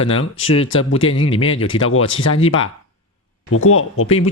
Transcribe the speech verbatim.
可能是这部电影里面有提到过七三一吧。不过我并不